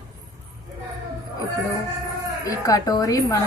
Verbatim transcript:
ఇప్పుడు ఈ కటోరీ మన